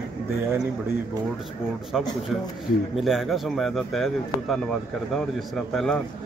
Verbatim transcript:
ਦਿਆ ਨਹੀਂ, ਬੜੀ ਵੋਟ ਸਪੋਰਟ ਸਭ ਕੁਝ ਮਿਲਿਆ ਹੈਗਾ। ਸੋ ਮੈਂ ਤਾਂ ਤਹਿ ਦਿਲ ਤੋਂ ਧੰਨਵਾਦ ਕਰਦਾ। ਔਰ ਜਿਸ ਤਰ੍ਹਾਂ ਪਹਿਲਾਂ